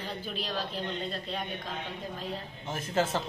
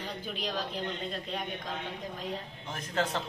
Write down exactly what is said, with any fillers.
हाथ जोड़िए बाकी हम लेगा के आगे काम करते भैया और इसी तरह